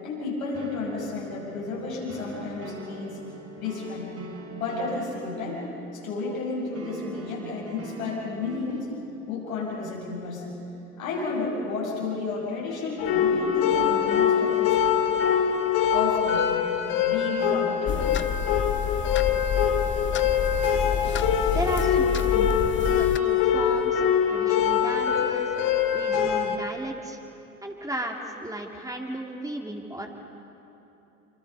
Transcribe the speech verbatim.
And people need to understand that preservation sometimes means restraint. But at the same time, storytelling through this media can inspire millions who can't visit in person. I wonder what story or tradition do you think is most at risk of being forgotten? There are so many cultural forms, traditional dances, regional dialects, and crafts like handloom, weaving, or